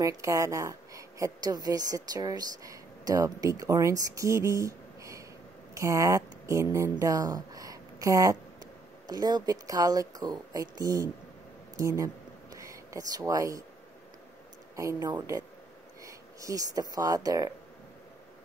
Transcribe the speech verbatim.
Americana had two visitors, the big orange kitty cat and the cat a little bit calico, I think. You know, that's why I know that he's the father